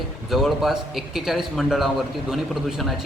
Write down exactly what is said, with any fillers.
जवळपास एक्केचाळीस मंडळांवरती ध्वनी प्रदूषणाची